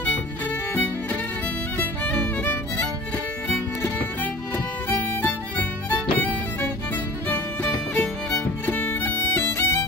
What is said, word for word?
(no speech)